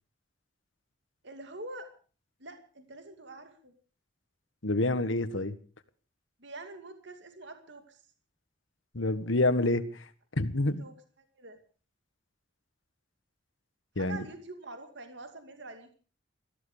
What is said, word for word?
اللي هو، لا انت لازم تبقى عارفه. ده بيعمل ايه طيب؟ بيعمل بودكاست اسمه اب توكس. ده بيعمل ايه؟ اب توكس حاجه كده. حاجه على يعني اليوتيوب معروفه، يعني هو اصلا بينزل على اليوتيوب.